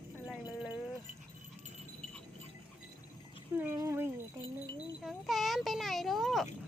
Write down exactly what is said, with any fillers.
อะไรมันเลอะแมงวีแต่เนื้อน้องแก้มไปไหนลูก